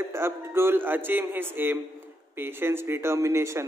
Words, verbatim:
Abdul achieve his aim. Patience, determination,